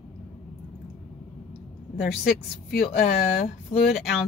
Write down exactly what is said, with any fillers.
There's six fuel, uh, fluid ounces.